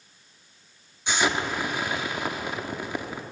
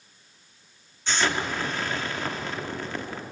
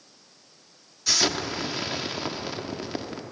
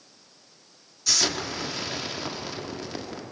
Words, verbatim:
(no speech)